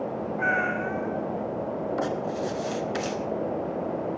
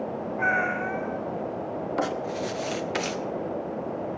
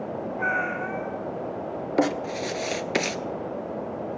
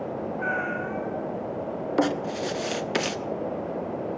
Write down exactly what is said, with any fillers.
(no speech)